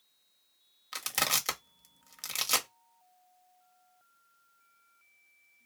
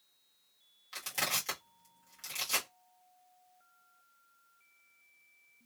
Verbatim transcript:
(no speech)